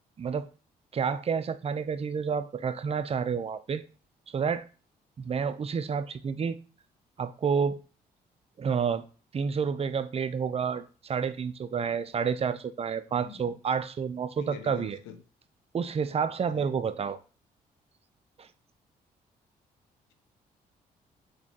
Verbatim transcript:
मतलब क्या-क्या ऐसा खाने का चीज़ है जो आप रखना चाह रहे हो वहाँ पे, सो दैट मैं उस हिसाब से, क्योंकि आपको अ, तीन सौ रुपए का प्लेट होगा, साढ़े तीन सौ का है, साढ़े चार सौ का है, पाँच सौ, आठ सौ, नौ सौ तक का भी है। उस हिसाब से आप मेरे को बताओ।